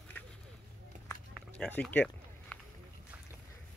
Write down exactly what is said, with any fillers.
Así que